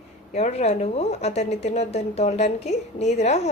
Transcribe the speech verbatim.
ఎవడురా నువ్వు అతన్ని తినొద్దని తోలడానికి? నీదిరా